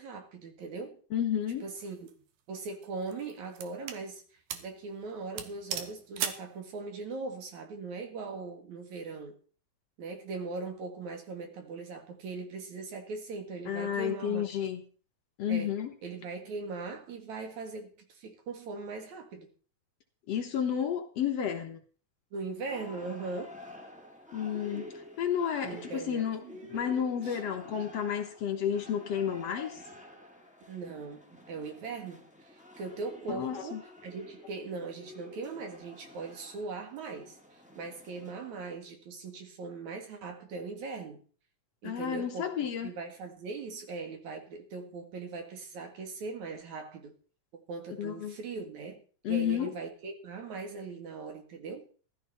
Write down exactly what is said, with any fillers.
rápido, entendeu? Uhum. Tipo assim, você come agora, mas daqui uma hora, duas horas, tu já tá com fome de novo, sabe? Não é igual no verão, né? Que demora um pouco mais para metabolizar, porque ele precisa se aquecer, então ele vai Ah, queimar mais. entendi. É, Uhum. ele vai queimar e vai fazer com que tu fique com fome mais rápido. Isso no inverno. No inverno, aham. Hum, mas não No é, tipo assim, inverno. no, mas no verão, como tá mais quente, a gente não queima mais? Não, é o inverno. Porque o teu Nossa. corpo, a gente que... não, a gente não queima mais, a gente pode suar mais, mas queimar mais, de tu sentir fome mais rápido é o inverno. Ah, eu Entendeu? não Porque ele sabia. vai fazer isso, é, ele vai, teu corpo ele vai precisar aquecer mais rápido por conta do Não. frio, né? E aí ele Uhum. vai queimar mais ali na hora, entendeu?